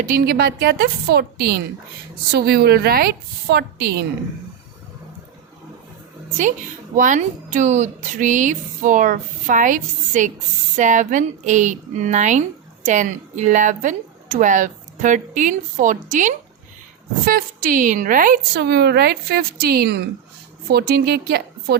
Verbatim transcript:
Thirteen के बाद क्या आता है fourteen, so we will write fourteen. See, one, two, three, four, five, six, seven, eight, nine, ten, eleven, twelve, thirteen, fourteen, fifteen, right? So we will write fifteen. fourteen के क्या